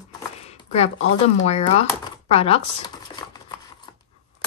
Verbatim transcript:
grab all the Moira products.